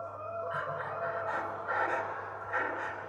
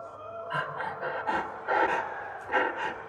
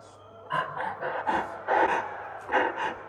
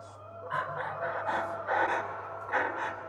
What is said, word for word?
(no speech)